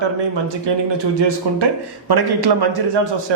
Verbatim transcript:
మంచి క్లినిక్ని చూస్ చేసుకుంటే మనకి ఇట్లా మంచి రిజల్ట్స్ వస్తాయి.